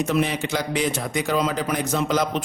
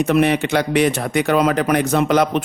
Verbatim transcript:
તમને કેટલાક બે જાતે કરવા માટે પણ એક્ઝામ્પલ આપું છું।